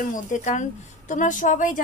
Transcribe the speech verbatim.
মধ্যে, কারণ তোমরা সবাই